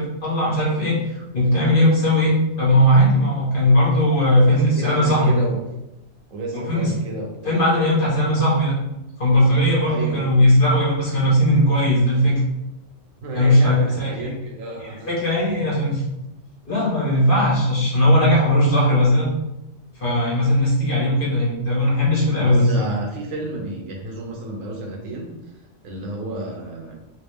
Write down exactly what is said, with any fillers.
بتطلع مش عارف ايه وبتعمل ايه وبتسوي ايه. طب ما هو عادي، ما هو كان برضه فيلم ولازم السلامه يكمل صح. كده و... ولازم وفيلم يكمل كده و... فيلم عادل امام بتاع سلامه صاحبي ده، في البلطجيه برضه ايوه. كانوا بيسرقوا بس كانوا لابسين كويس، ده الفكره. كانوا مش مساكين الفكره يعني عشان لا ما ينفعش عشان هو نجح وملوش ظهر مثلا، فمثلا الناس تيجي عليه وكده يعني، ده ما بحبش كده بس ابدا. آه، في فيلم بيجهزه مثلا بقاله سنتين، اللي هو